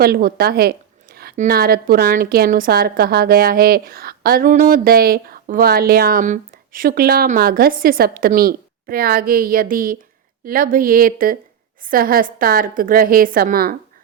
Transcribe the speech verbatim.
फल होता है। नारद पुराण के अनुसार कहा गया है, अरुणोदय वाल्याम शुक्ला माघस्य सप्तमी प्रयागे यदि लभयेत सहस्तार्क ग्रहे समा।